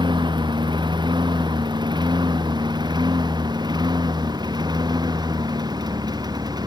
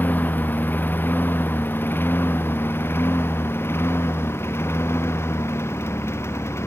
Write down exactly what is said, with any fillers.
(no speech)